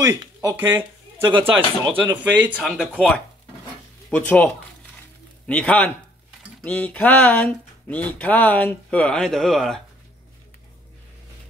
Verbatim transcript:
对 ，OK， 这个在手真的非常的快，不错。你看，你看，你看，好啊，安尼就好啊啦。